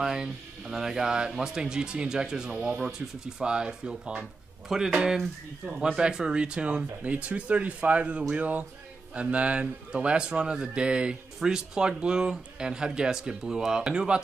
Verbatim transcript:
and then I got Mustang G T injectors and a Walbro two fifty-five fuel pump. Put it in, went back for a retune, made two thirty-five to the wheel, and then the last run of the day, freeze plug blew and head gasket blew out. I knew about